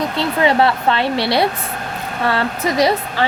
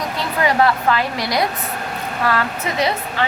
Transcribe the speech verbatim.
Cooking for about five minutes. Um, to this, I'm